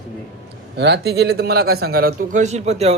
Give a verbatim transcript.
रात्री गेले तर मला काय सांगायला, तू कळशील पत्त्यावर.